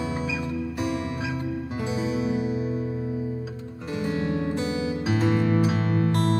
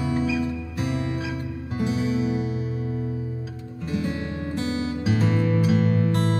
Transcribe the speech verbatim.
(no speech)